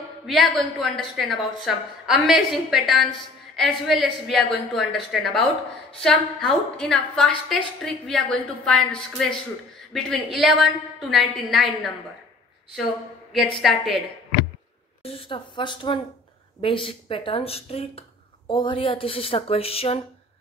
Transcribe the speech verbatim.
we are going to understand about some amazing patterns, as well as we are going to understand about some how in a fastest trick we are going to find the square root between eleven to ninety-nine number. So get started. This is the first one, basic patterns trick. Over here this is the question.